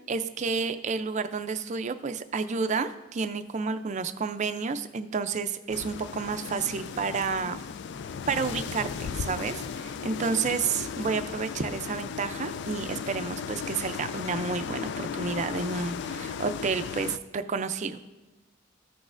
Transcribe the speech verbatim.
es que el lugar donde estudio pues ayuda, tiene como algunos convenios, entonces es un poco más fácil para, para ubicarte, ¿sabes? Entonces voy a aprovechar esa ventaja y esperemos pues que salga una muy buena oportunidad en un hotel pues reconocido.